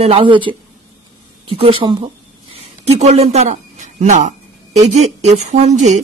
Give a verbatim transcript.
লাল হয়েছে কি করে সম্ভব? কি করলেন তারা? না, এই যে এফ ওয়ান যে